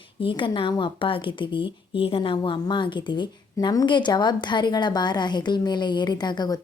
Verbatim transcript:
ಈಗ ನಾವು ಅಪ್ಪ ಆಗಿದ್ದೀವಿ, ಈಗ ನಾವು ಅಮ್ಮ ಆಗಿದ್ದೀವಿ. ನಮಗೆ ಜವಾಬ್ದಾರಿಗಳ ಭಾರ ಹೆಗಲ ಮೇಲೆ ಏರಿದಾಗ ಗೊತ್ತು